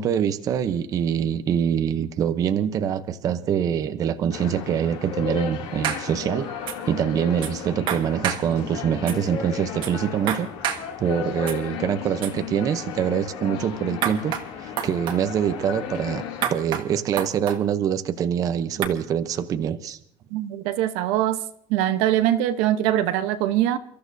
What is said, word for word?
de vista y, y- y lo bien enterada que estás de, de la conciencia que hay que tener en, en social y también el respeto que manejas con tus semejantes. Entonces te felicito mucho por el gran corazón que tienes y te agradezco mucho por el tiempo que me has dedicado para pues, esclarecer algunas dudas que tenía ahí sobre diferentes opiniones. Gracias a vos. Lamentablemente tengo que ir a preparar la comida.